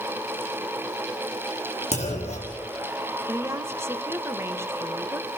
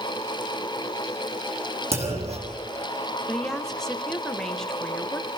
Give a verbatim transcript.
But he asks if you have arranged for your work